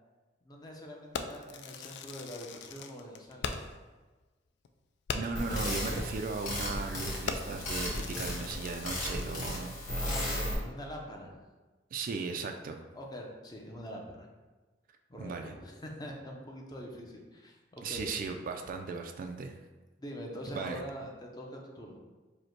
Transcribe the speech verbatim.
no necesariamente en el centro de la habitación o en el centro. No, no, no, yo me refiero a una luz de estas de tirar en una silla de noche o... ¿Una lámpara? Sí, exacto. Ok, sí, es una lámpara. Correcto. Vale. Un poquito difícil. Okay. Sí, sí, bastante, bastante. Dime, entonces vale. Ahora te toca tu turno.